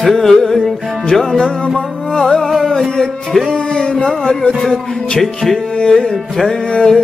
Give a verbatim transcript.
Canıma yettin artık çekip de